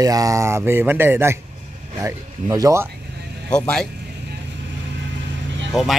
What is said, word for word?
À, về vấn đề đây, đấy, nó gió, hộp máy, hộp máy.